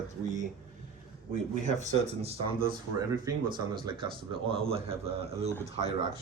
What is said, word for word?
We we we have certain standards for everything, but sometimes like customer, oh, I will have a, a little bit higher action.